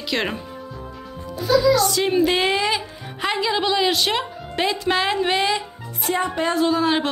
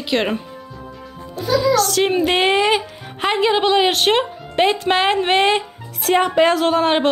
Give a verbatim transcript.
Çekiyorum. Şimdi hangi arabalar yarışıyor? Batman ve siyah beyaz olan araba.